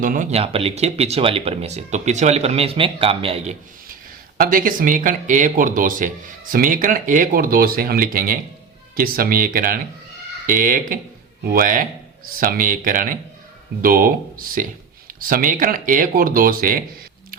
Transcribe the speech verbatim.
दोनों यहाँ पर लिखिए पीछे वाली प्रमेय से, तो पीछे वाली प्रमेय इसमें काम में आएगी। अब देखिए समीकरण एक और दो से, समीकरण एक और दो से हम लिखेंगे कि समीकरण एक व समीकरण दो से, समीकरण एक और दो से